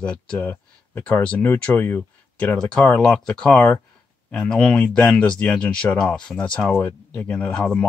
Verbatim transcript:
that uh, the car is in neutral. You get out of the car, lock the car, and only then does the engine shut off. And that's how it, again, how the